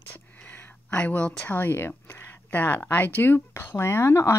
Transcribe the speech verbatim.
I will tell you that I do plan on